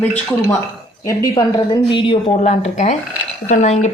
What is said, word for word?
Veg kurma எப்படி பண்ணுறதுன்னு video போடலான்ட்டு இருக்கேன். இப்போ நான் இங்கே